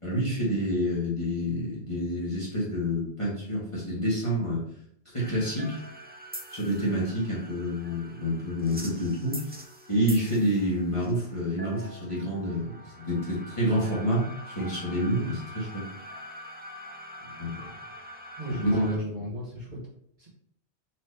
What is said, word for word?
Alors lui, il fait des, heu, des des espèces de peintures, enfin, c'est des dessins, heu, très classiques sur des thématiques un peu un peu un peu de tout et il fait des maroufles, il maroufle sur des grandes, heu, des des très grands formats sur sur des murs et c'est très chouette. Donc, heu, Ouais, je vois je vois en moi, c'est chouette. C'est